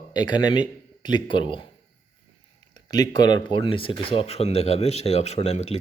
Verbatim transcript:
এখানে আমি ক্লিক করব। ক্লিক করার পর নিচে কিছু অপশন দেখাবে, সেই অপশনে আমি ক্লিক